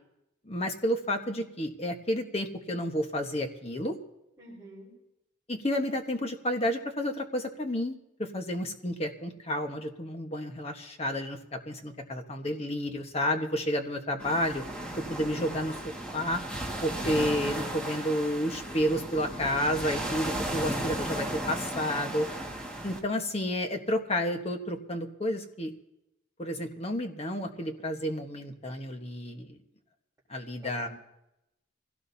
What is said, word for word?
mas pelo fato de que é aquele tempo que eu não vou fazer aquilo Uhum. e que vai me dar tempo de qualidade para fazer outra coisa para mim, para eu fazer um skincare com calma, de eu tomar um banho relaxada, de não ficar pensando que a casa tá um delírio, sabe. Vou chegar do meu trabalho, eu poder me jogar no sofá, porque não tô vendo os pelos pela casa e tudo, porque o aspirador já vai ter passado. Então, assim, é é trocar, eu tô trocando coisas que, por exemplo, não me dão aquele prazer momentâneo ali ali da